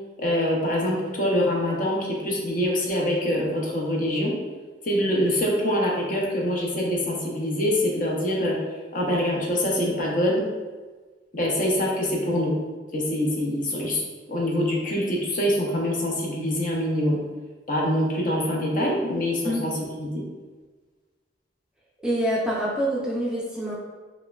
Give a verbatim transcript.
Heu, par exemple, pour toi, le ramadan qui est plus lié aussi avec, heu, votre religion. Tu sais, le le seul point à la rigueur que moi j'essaie de les sensibiliser, c'est de leur dire, heu: «Ah ben regarde, tu vois, ça c'est une pagode, ben ça ils savent que c'est pour nous». Tu sais, c'est c'est ils sont ils s au niveau du culte et tout ça, ils sont quand même sensibilisés un minimum. Pas non plus dans le fin détail, mais ils sont Mmh. sensibilisés. Et heu, par rapport aux tenues vestimentaires